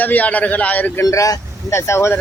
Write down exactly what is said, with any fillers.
உதவியாளர்களாக இருக்கின்ற இந்த சகோதரர்